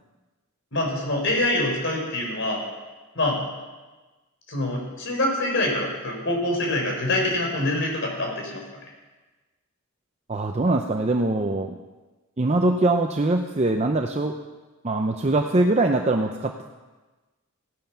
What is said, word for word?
まあ、その エーアイ を使うっていうのは、まあ、その中学生ぐらいからとか高校生ぐらいから具体的なこう年齢とかってあったりしますかね？ああ、どうなんすかね、でも、今時はもう中学生なんならしょうまあ、もう中学生ぐらいになったらもう使っ